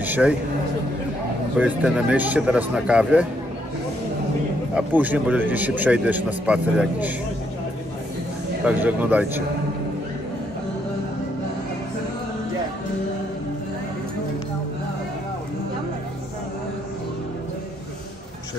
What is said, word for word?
Dzisiaj, bo jestem na mieście, teraz na kawie, a później może gdzieś się przejdę jeszcze na spacer jakiś. Także oglądajcie.